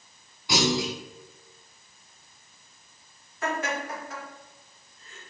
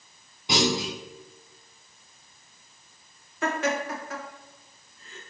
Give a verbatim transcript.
(no speech)